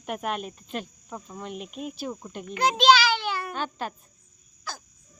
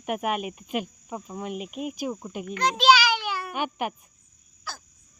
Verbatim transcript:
आत्ताच आले तर चल. पप्पा म्हणले की चिव कुठं गेली आत्ताच.